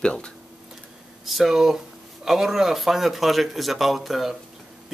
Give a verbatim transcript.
built? So our uh, final project is about uh,